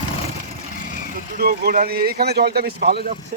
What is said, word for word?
দুটো ঘোড়া নিয়ে এখানে জলটা বেশ ভালো যাচ্ছে।